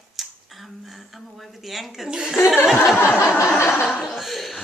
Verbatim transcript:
I'm, uh, I'm all over the anchors.